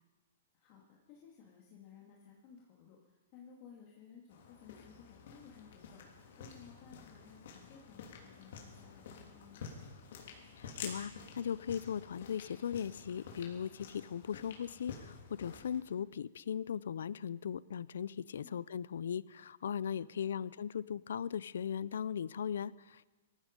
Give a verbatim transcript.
好的，这些小游戏能让大家更投入，但如果有学员总不分心或者跟不上节奏，有什么办法让团队合作更加有效吗？有啊，那就可以做团队协作练习，比如集体同步深呼吸，或者分组比拼动作完成度，让整体节奏更统一。偶尔呢，也可以让专注度高的学员当领操员，